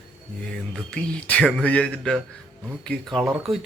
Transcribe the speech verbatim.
എന്ത് തീറ്റയെന്ന് വിചാരിച്ചിട്ടാ നോക്കി കളറൊക്കെ